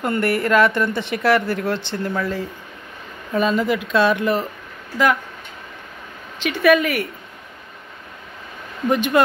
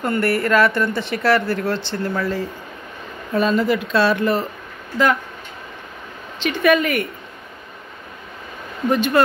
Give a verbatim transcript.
ఉంది. రాత్రంతా షికారు తిరిగి వచ్చింది. మళ్ళీ వాళ్ళ అన్నతోటి కారులో దా చిట్టి తల్లి బుజ్జి